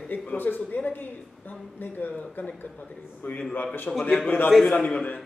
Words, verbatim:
एक प्रोसेस होती है ना कि हम नहीं कनेक्ट कर पाते। कोई अनुराग कश्यप वाले कोई राजवीर रानी वाले